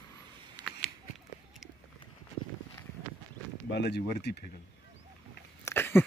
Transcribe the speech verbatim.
बालाजी वरती फेकल